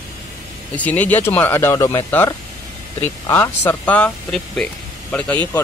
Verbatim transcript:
Di sini dia cuma ada odometer, trip A serta trip B. Balik lagi ke